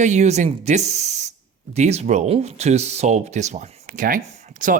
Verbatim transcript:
using this this rule to solve this one. Okay, so